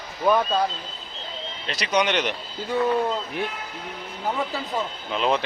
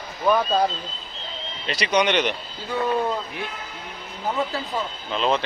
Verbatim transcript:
ಎಷ್ಟು ತೊಗೊಂಡ್ರಿ ಇದು? ಇದು ನಲವತ್ತೆಂಟು ಸಾವಿರ. ನಲವತ್ತೆಂಟು